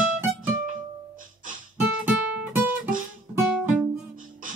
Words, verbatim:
(no speech)